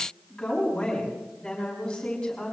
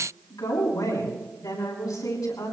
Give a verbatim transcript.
Go away. Then I will say to others,